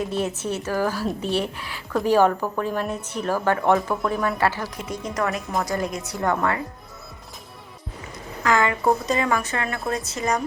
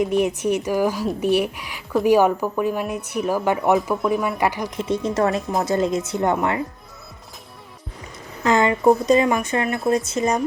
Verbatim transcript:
দিয়েছি, তো দিয়ে খুবই অল্প পরিমাণে ছিল, বাট অল্প পরিমাণ কাঁঠাল খেতেই কিন্তু অনেক মজা লেগেছিল আমার। আর কবুতরের মাংস রান্না করেছিলাম।